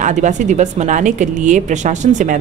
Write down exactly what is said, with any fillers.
आदिवासी दिवस मनाने के लिए प्रशासन से